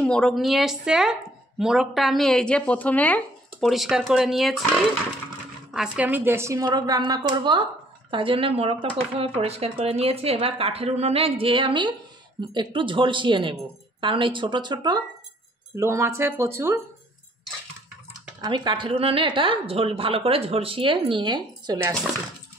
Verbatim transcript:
মোরগ নিয়ে এসছে। মোরগটা আমি এই যে প্রথমে পরিষ্কার করে নিয়েছি। আজকে আমি দেশি মোরগ রান্না করব, তার জন্য মোরগটা প্রথমে পরিষ্কার করে নিয়েছি। এবার কাঠের উনুনে যে আমি একটু ঝলসিয়ে নেব, কারণ এই ছোট ছোট লোম আছে প্রচুর। আমি কাঠের উনুনে এটা ঝোল ভালো করে ঝলসিয়ে নিয়ে চলে আসছি।